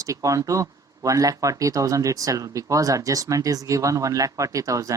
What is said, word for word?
stick on to one lakh forty thousand itself, because adjustment is given one lakh forty thousand.